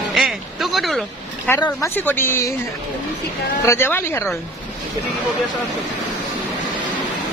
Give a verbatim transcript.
Eh, tunggu dulu. Harold, masih kok di Raja Wali, Harold?